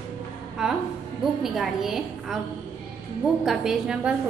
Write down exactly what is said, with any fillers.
और बुक निकालिए और बुक का पेज नंबर